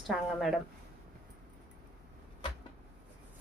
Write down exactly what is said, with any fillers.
ஸ்ட்ராங்கா மேடம்.